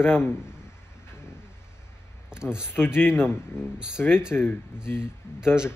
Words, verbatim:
Прям в студийном свете даже